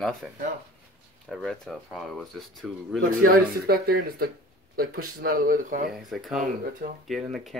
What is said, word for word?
Nothing. No. That red tail probably was just too really. Look, see really how he just sits back there and just like, like pushes him out of the way of the clown? Yeah, he's like, come, get in the camera.